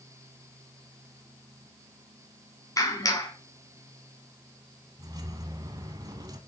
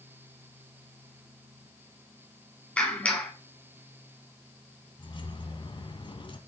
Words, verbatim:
(no speech)